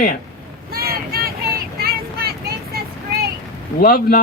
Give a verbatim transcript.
Love, not hate. That is what makes us great. Love, not